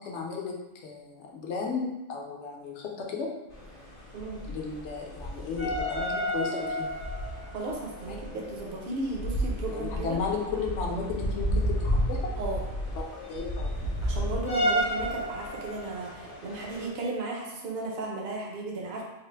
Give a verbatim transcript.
ممكن أعمل لِك بلان أو يعني خطة كده إمم. لل يعني إيه، للأماكن الكويسة اللي فيها. خلاص هاستناكِ بجد ضبّطي لي بُصّي program كده. هاجمّع لِك كل المعلومات اللي أنتِ ممكن تبقي حاباها آه. عشان برضه لمّا أروح هناك أبقى عارفة كده أنا لمّا حد ييجي يتكلّم معايا أحسّسه إن أنا فاهمة، لا يا حبيبي ده أنا عارفة